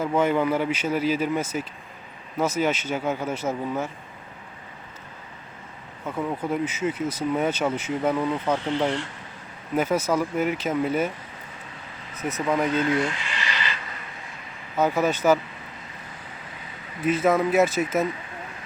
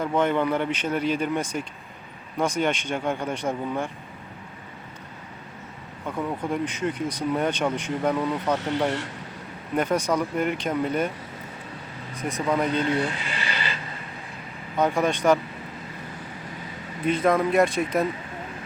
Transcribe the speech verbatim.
Bu hayvanlara bir şeyler yedirmezsek nasıl yaşayacak arkadaşlar bunlar? Bakın o kadar üşüyor ki ısınmaya çalışıyor. Ben onun farkındayım. Nefes alıp verirken bile sesi bana geliyor. Arkadaşlar vicdanım gerçekten